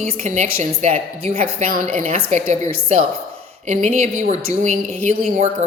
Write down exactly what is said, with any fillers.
these connections that you have found an aspect of yourself. And many of you are doing healing work or